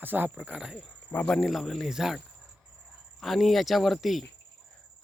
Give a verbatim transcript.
असा हा प्रकार आहे बाबांनी लावलेलं हे झाड. आणि याच्यावरती